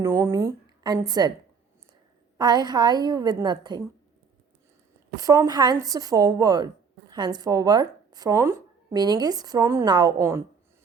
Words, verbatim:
know me and said, I hire you with nothing. From henceforward, henceforward, from meaning is from now on.